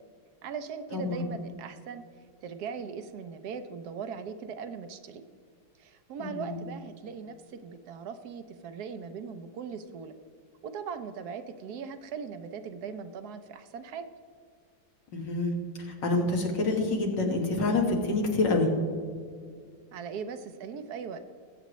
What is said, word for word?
علشان كده دايما طبعًا. الأحسن ترجعي لاسم النبات وتدوري عليه كده قبل ما تشتريه. ومع الوقت بقى إمم. هتلاقي نفسك بتعرفي تفرقي ما بينهم بكل سهولة. وطبعا متابعتك ليه هتخلي نباتاتك دايما طبعا في أحسن حال. اهم. أنا متشكرة ليكِ جدًا، أنتِ فعلًا فدتيني كتير أوي. على إيه بس، اسأليني في أي وقت.